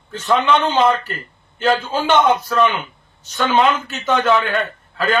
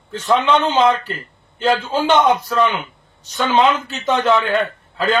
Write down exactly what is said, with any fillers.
ਕਿਸਾਨਾਂ ਨੂੰ ਮਾਰ ਕੇ ਤੇ ਅੱਜ ਉਹਨਾਂ ਅਫਸਰਾਂ ਨੂੰ ਸਨਮਾਨਿਤ ਕੀਤਾ ਜਾ ਰਿਹਾ ਹੈ।